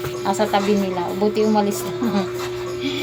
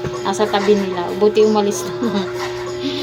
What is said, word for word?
nasa tabi nila. Buti umalis na.